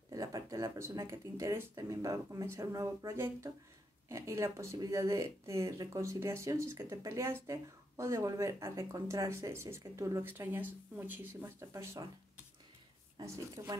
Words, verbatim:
de la parte de la persona que te interesa, también va a comenzar un nuevo proyecto eh, y la posibilidad de, de reconciliación si es que te peleaste, o de volver a reencontrarse si es que tú lo extrañas muchísimo a esta persona. Así que bueno,